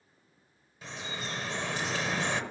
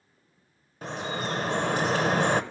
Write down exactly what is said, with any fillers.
(no speech)